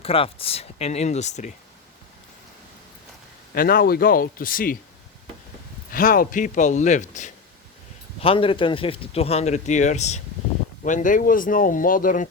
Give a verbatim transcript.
crafts and industry. And now we go to see how people lived one hundred fifty to two hundred years when there was no modern